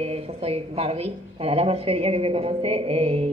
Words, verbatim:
Eh, yo soy Barbie, para la mayoría que me conoce. Eh,